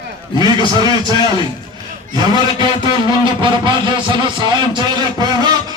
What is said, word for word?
మీకు సర్వీస్ చేయాలి. ఎవరికైతే ముందు పొరపాటు చేశానో సాయం చేయలేకపోయానో